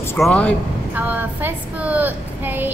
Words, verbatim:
Subscribe our Facebook page.